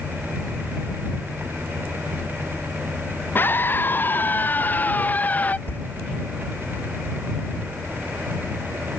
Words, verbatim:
(no speech)